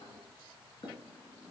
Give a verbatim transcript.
(no speech)